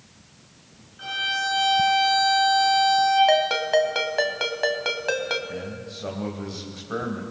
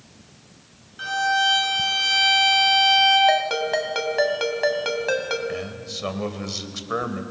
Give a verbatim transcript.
And some of his experiments